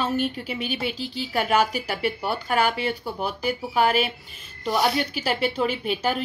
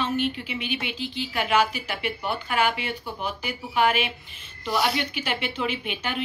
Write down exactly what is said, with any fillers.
आऊँगी क्योंकि मेरी बेटी की कल रात से तबीयत बहुत ख़राब है, उसको बहुत तेज़ बुखार है। तो अभी उसकी तबीयत थोड़ी बेहतर हुई